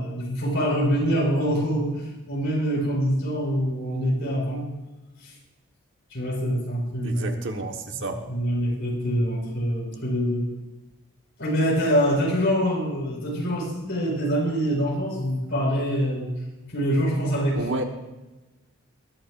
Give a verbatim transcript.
Il faut pas revenir aux, aux mêmes conditions où on était avant. Tu vois, c'est c'est un peu une, Exactement, c'est ça. une anecdote euh, entre, entre les deux. Mais t'as, t'as toujours, t'as toujours aussi tes, tes amis d'enfance, vous parlez euh, tous les jours, je pense, avec eux. Ouais,